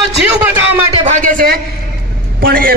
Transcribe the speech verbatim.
જીવ બચાવવા માટે ભાગે છે, પણ એ